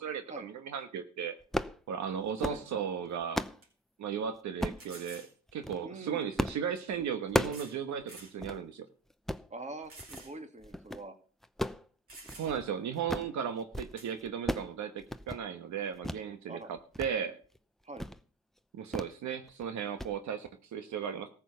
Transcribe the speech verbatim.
ストラリアとか南半球って、はい、ほらあのオゾン層が、まあ、弱ってる影響で結構すごいんですよ、うん、紫外線量が日本のじゅうばいとか普通にあるんですよ。ああ、すごいですね、それは。そうなんですよ。日本から持っていった日焼け止めとかも大体効かないので、まあ、現地で買って、はい、もうそうですね、その辺はこう対策する必要があります。